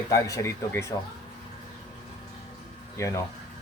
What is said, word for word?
Tag siya dito guys, oh. Yan, oh.